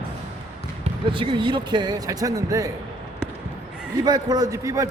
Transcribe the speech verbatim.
지금 이렇게 잘 찼는데 B발 코라든지 B발